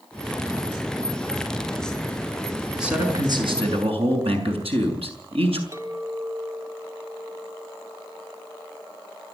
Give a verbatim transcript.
Setup consisted of a whole bank of tubes, each